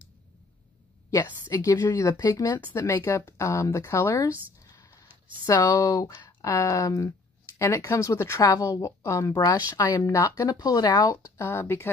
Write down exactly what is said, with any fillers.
Yes, it gives you the pigments that make up um, the colors. So, um, and it comes with a travel um, brush. I am not going to pull it out uh, because